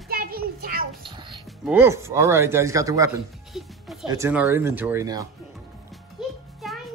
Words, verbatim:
Daddy's house. Woof. All right, Daddy's got the weapon. Okay. It's in our inventory now.